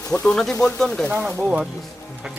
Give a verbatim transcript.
ખોટું નથી બોલતો ને કઈ? ના ના બહુ હાચું.